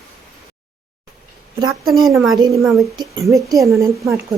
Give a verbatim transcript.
ರಾಗ್ತಾನೆ ನಮ್ಮ ಮಾಡಿ ನಿಮ್ಮ ವ್ಯಕ್ತಿ ವ್ಯಕ್ತಿಯನ್ನು ನೆನಪು ಮಾಡ್ಕೊಳ್ಳಿ.